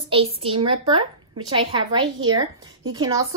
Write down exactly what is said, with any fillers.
a steam ripper, which I have right here. You can also